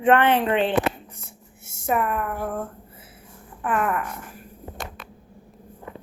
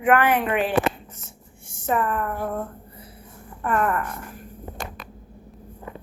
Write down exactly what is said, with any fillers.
drawing readings. So, uh,